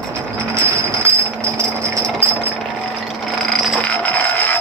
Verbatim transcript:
(no speech)